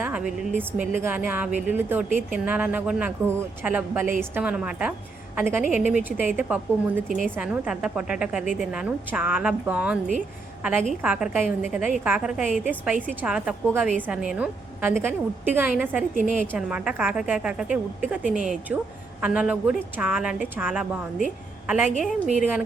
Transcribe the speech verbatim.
ఆ వెల్లుల్లి స్మెల్ కానీ ఆ వెల్లుల్లితోటి తినాలన్నా కూడా నాకు చాలా భలే ఇష్టం అనమాట. అందుకని ఎండుమిర్చితో అయితే పప్పు ముందు తినేసాను, తర్వాత పొటాటో కర్రీ తిన్నాను, చాలా బాగుంది. అలాగే కాకరకాయ ఉంది కదా, ఈ కాకరకాయ అయితే స్పైసీ చాలా తక్కువగా వేసాను నేను, అందుకని ఉట్టిగా అయినా సరే తినేయచ్చు అనమాట. కాకరకాయ కాకరకాయ ఉట్టిగా తినేయచ్చు, అన్నంలో కూడా చాలా అంటే చాలా బాగుంది. అలాగే మీరు కనుక